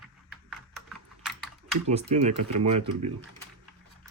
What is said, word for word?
І пластина, яка тримає турбіну.